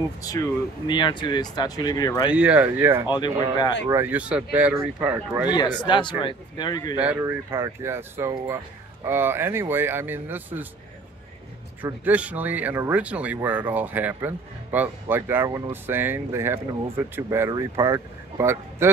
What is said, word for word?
Move to near to the Statue of Liberty, right? Yeah, yeah. All the way uh, back. Right. You said Battery Park, right? Yes, that's okay. Right. Very good. Battery yeah. Park, yeah. So uh, uh, anyway, I mean, this is traditionally and originally where it all happened, but like Darwin was saying, they happened to move it to Battery Park. But this